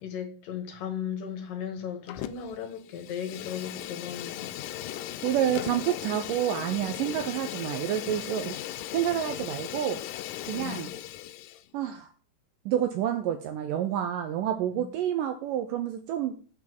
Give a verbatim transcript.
이제 좀 잠 좀 자면서 좀 생각을 해 볼게. 내 얘기 들어줘서 고마워. 그래, 잠 푹 자고 아니야 생각을 하지 마. 이럴 때도 생각을 하지 말고 그냥 음. 아 너가 좋아하는 거 있잖아. 영화, 영화 보고 게임하고 그러면서 좀